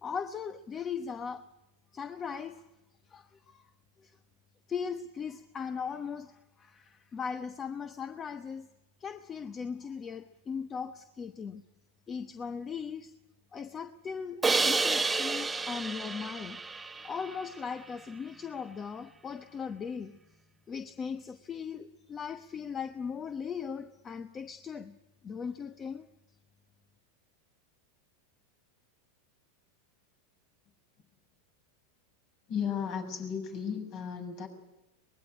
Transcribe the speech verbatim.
Also, there is a sunrise feels crisp and almost, while the summer sunrises can feel gentle yet intoxicating. Each one leaves a subtle impression on your mind, almost like a signature of the particular day, which makes a feel life feel like more layered and textured, don't you think? Yeah, absolutely. And that